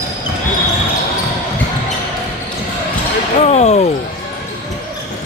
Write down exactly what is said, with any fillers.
Oh!